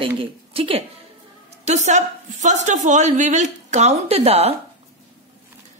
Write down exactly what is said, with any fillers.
काटेंगे, ठीक है। तो सब first of all we will count the